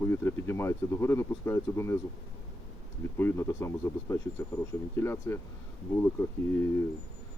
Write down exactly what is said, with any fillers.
повітря піднімається догори, не опускається донизу. Відповідно, так само забезпечується хороша вентиляція в вуликах і